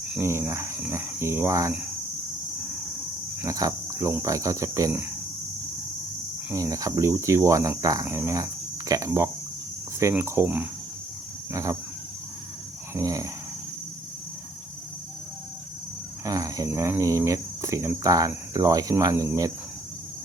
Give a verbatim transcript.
นี่นะนะมีว่านนะครับลงไปก็จะเป็นนี่นะครับริ้วจีวรต่างๆเห็นไหมครับแกะบล็อกเส้นคมนะครับนี่อ่าเห็นไหมมีเม็ดสีน้ำตาลลอยขึ้นมาหนึ่งเม็ด